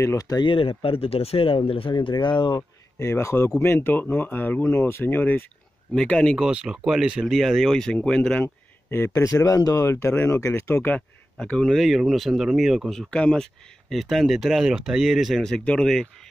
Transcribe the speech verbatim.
Los talleres, la parte tercera, donde les han entregado eh, bajo documento, ¿no?, a algunos señores mecánicos, los cuales el día de hoy se encuentran eh, preservando el terreno que les toca a cada uno de ellos. Algunos se han dormido con sus camas, están detrás de los talleres en el sector de